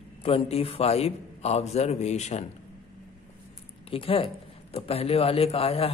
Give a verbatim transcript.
Twenty five observation. ठीक है, तो पहले वाले का आया है